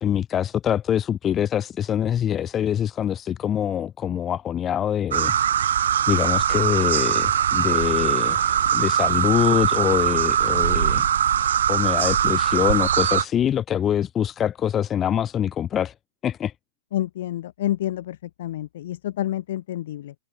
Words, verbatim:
En mi caso trato de suplir esas esas necesidades. Hay veces cuando estoy como como bajoneado de, digamos que de de de salud o de o de o me da depresión o cosas así, lo que hago es buscar cosas en Amazon y comprar. Entiendo, entiendo perfectamente y es totalmente entendible.